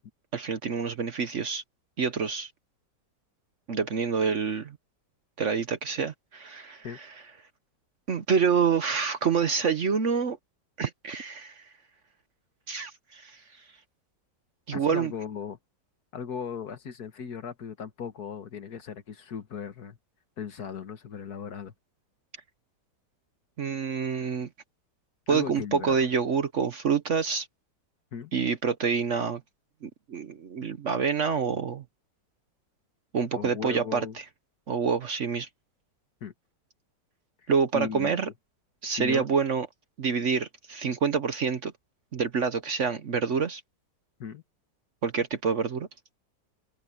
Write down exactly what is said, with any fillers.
al final tienen unos beneficios y otros, dependiendo del, de la dieta que sea. Sí. Pero uf, como desayuno, Así igual un... algo, algo así sencillo, rápido, tampoco tiene que ser aquí súper pensado, ¿no? Súper elaborado. mm, puede Algo con un poco de equilibrado. yogur con frutas ¿Mm? y proteína, mm, avena o un O poco de pollo huevo. aparte, o huevo sí mismo. ¿Mm? Luego para comer Y si sería no, bueno dividir cincuenta por ciento del plato que sean verduras, ¿Mm? cualquier tipo de verdura,